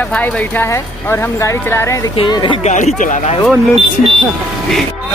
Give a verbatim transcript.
भाई बैठा है और हम गाड़ी चला रहे हैं। देखिए गाड़ी चला रहा है वो नुच्छी।